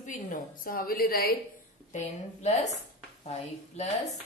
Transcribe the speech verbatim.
be no. So how will you write ten plus five plus